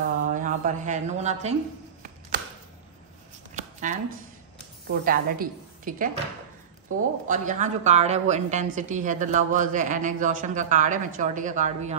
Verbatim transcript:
यहाँ पर है नो नथिंग एंड टोटलिटी, ठीक है। तो और यहाँ जो कार्ड है वो इंटेंसिटी है, द लवर्स है, एन एग्जॉशन का कार्ड है, मैच्योरिटी का कार्ड भी यहाँ